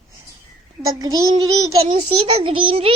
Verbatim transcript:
The greenery, can you see the greenery?